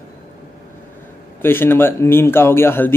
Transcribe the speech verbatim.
question number नीम का हो गया हल्दी